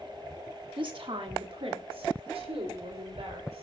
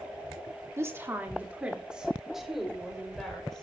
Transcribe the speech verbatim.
This time the prince, too, was embarrassed.